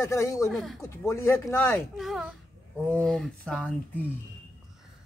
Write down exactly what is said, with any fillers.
रही ओई में कुछ बोली है कि नहीं? ओम शांति।